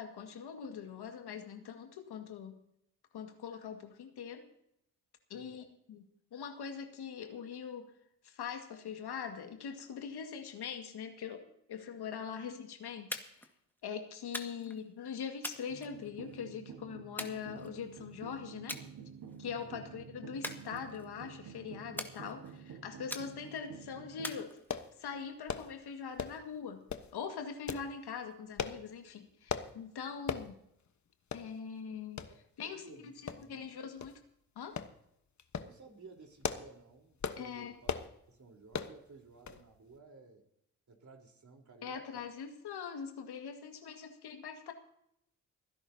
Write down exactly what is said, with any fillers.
Continua gordurosa, mas nem tanto quanto quanto colocar o porco inteiro. E Uhum. uma coisa que o Rio faz com a feijoada, e que eu descobri recentemente, né? Porque eu, eu fui morar lá recentemente, é que no dia vinte e três de abril, que é o dia que comemora o dia de São Jorge, né? Que é o padroeiro do estado, eu acho, é feriado e tal. As pessoas têm tradição de sair para comer feijoada na rua, ou fazer feijoada em casa com os amigos, enfim. Então, é, tem um sincretismo religioso muito. Hã? Não sabia desse dia, não. É, São Jorge, a feijoada na rua é, é tradição é a carioca. tradição, descobri recentemente, eu fiquei impactada.